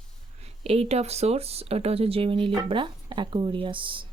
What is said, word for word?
Eight of swords, ওটা হচ্ছে Gemini Libra Aquarius.